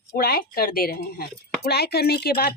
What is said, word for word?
कुड़ाई कर दे रहे हैं। कुड़ाई करने के बाद